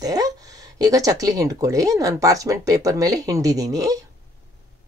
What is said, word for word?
ಬರುತ್ತೆ. ಈಗ ಚಕ್ಲಿ ಹಿಂಡ್ಕೊಳ್ಳಿ. ನಾನು ಪಾರ್ಚ್ಮೆಂಟ್ ಪೇಪರ್ ಮೇಲೆ ಹಿಂಡಿದ್ದೀನಿ.